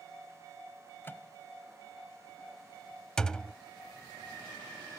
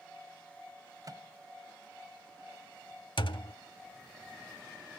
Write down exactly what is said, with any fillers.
(no speech)